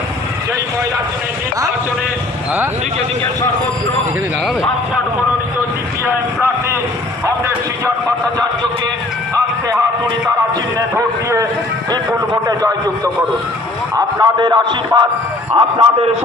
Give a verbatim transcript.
সেই ময়লা সিমেন্ট নির্বাচনে টিকেটিংয়ের সর্বত্র হাতপাট মনোনীত সিপিআইএম প্রার্থী কংগ্রেস সৃজন ভট্টাচার্যকে আজকে হাতুড়ি তারা চিহ্নে ভোট দিয়ে বিপুল ভোটে জয়যুক্ত করুন। আপনাদের আশীর্বাদ আপনাদের